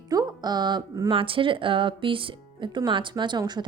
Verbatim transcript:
একটু মাছের পিস একটু মাছ মাছ অংশ